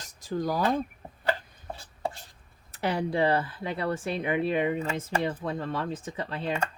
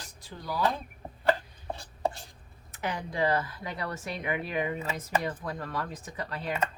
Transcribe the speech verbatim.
too long. And uh, like I was saying earlier, it reminds me of when my mom used to cut my hair.